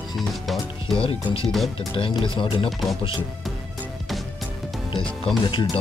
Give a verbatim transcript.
See this part here, you can see that the triangle is not in a proper shape. It has come little down.